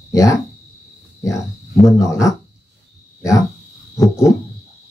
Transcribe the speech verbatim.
ya, ya menolak ya hukum